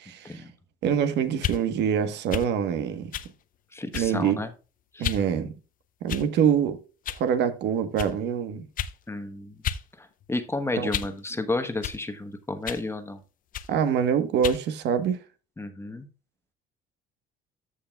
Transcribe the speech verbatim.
Eu não gosto muito de filmes de ação e nem Ficção, de. né? É, é muito fora da curva pra mim. eu- Hum. E comédia, Então, mano? Você gosta de assistir filme de comédia ou não? ah, mano, eu gosto, sabe? Uhum.